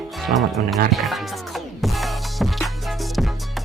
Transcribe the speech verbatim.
Selamat mendengarkan.